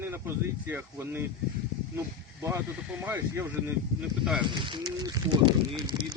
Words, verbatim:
Вони на позиціях, вони ну, багато допомагають, я вже не, не питаю ні фото, ні відео.